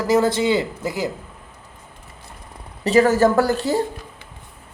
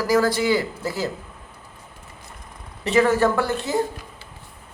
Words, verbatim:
नहीं होना चाहिए। देखिए नीचे एग्जाम्पल लिखिए,